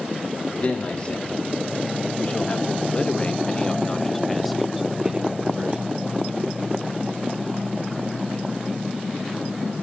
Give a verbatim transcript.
Then, I said, we shall have to obliterate any obnoxious fancies of getting converted.